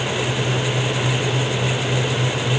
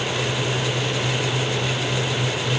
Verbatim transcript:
(no speech)